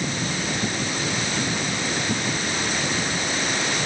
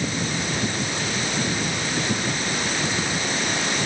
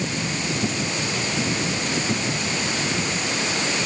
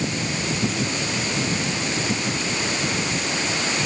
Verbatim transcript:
(no speech)